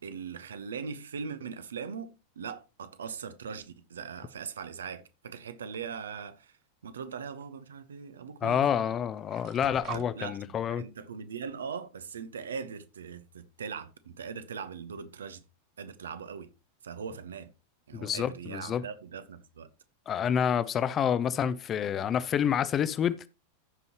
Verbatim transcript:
اللي خلاني في فيلم من افلامه لا اتاثر تراجيدي زي في اسف على الازعاج. فاكر الحته اللي هي ما ترد عليها يا بابا مش عارف ايه ابوك اه توفى. اه اه الحته لا دي لا هو لا، كان قوي أوي. انت كوميديان اه بس انت قادر ت- ت- تلعب، انت قادر تلعب الدور التراجيدي، قادر تلعبه قوي. فهو فنان، يعني هو قادر بالظبط يلعب بالظبط. ده وده في نفس الوقت. انا بصراحه مثلا في انا في فيلم عسل اسود